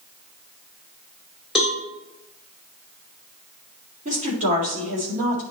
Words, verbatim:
Mister Darcy has not